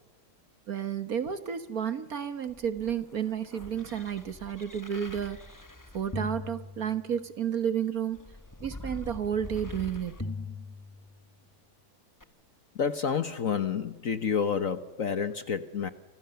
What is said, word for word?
Well, there was this one time when sibling when my siblings and I decided to build a fort out of blankets in the living room. We spent the whole day doing it. That sounds fun. Did your uh, parents get mad?